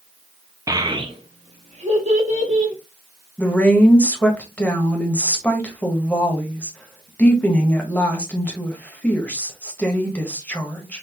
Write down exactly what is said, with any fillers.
The rain swept down in spiteful volleys, deepening at last into a fierce, steady discharge.